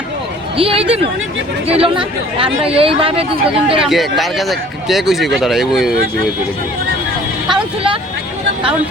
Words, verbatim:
এই দিন গেল না আমরা এইভাবে দীর্ঘদিন ধরে কে কার কাছে কে কইছে কথাটা এই কাউন্সিলর কাউন্সিলর